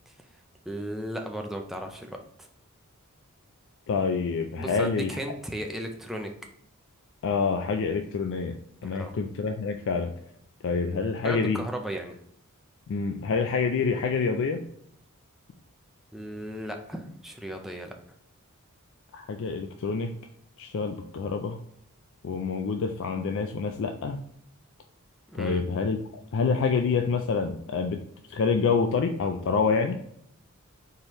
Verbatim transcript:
لا برضه ما بتعرفش الوقت. طيب بص هل اديك ال... هنت، هي الكترونيك. اه حاجة إلكترونية، أنا اه كنت رايح هناك فعلا. طيب هل حاجة الحاجة دي، بالكهرباء يعني. مم، هل الحاجة دي ري- حاجة رياضية؟ لا مش رياضية لا. حاجة إلكترونيك تشتغل بالكهرباء وموجودة في عند ناس وناس لأ. امم طيب هل هل الحاجة ديت مثلا آه، بت- بتخلي الجو طري أو طراوة يعني؟